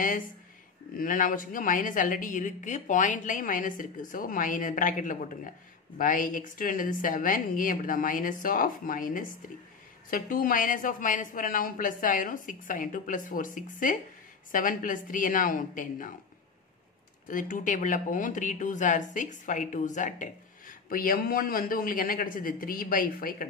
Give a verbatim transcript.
நான் வச்சுக்கோங்க minus already இருக்குது, பாயிண்ட்லையும் மைனஸ் இருக்குது. ஸோ மைனஸ் ப்ராக்கெட்டில் போட்டுருங்க. பை எக்ஸ் டூ என்னது செவன், இங்கேயும் அப்படி தான் minus of minus three. So two minus of minus four என்ன ஆகும், ப்ளஸ் ஆயிரும், சிக்ஸ் ஆயிரும். Two plus four six, seven plus three என்ன ஆகும், டென் ஆகும். ஸோ இது டூ டேபிளில் போகும். Three twos are six, five twos are ten. இப்போ எம் ஒன் வந்து உங்களுக்கு என்ன கிடைச்சது, த்ரீ பை ஃபைவ் கிடைச்சது.